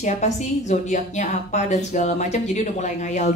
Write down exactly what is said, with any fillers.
siapa sih zodiaknya apa dan segala macam, jadi udah mulai ngayal